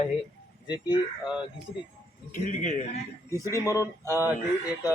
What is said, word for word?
आहे जे की घिसडी घिसडी म्हणून ती एक